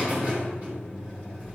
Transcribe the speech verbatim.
(no speech)